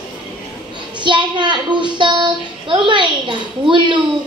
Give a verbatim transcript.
Si anak rusa bermain dahulu.